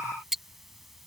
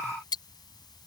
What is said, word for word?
(no speech)